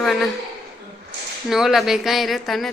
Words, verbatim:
ને ઓલા બે કાંઈ રહેતા નથી.